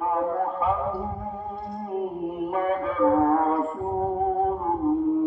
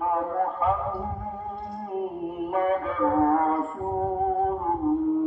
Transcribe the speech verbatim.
محمد رسول